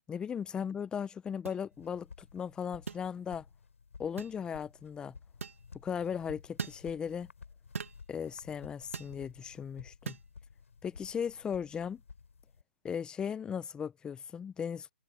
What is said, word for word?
Ne bileyim sen böyle daha çok hani balık, balık tutma falan filan da olunca hayatında bu kadar böyle hareketli şeyleri e, sevmezsin diye düşünmüştüm. Peki şey soracağım. E, şeye nasıl bakıyorsun? Deniz